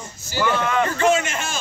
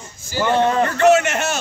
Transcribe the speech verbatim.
Oh, you're going to hell.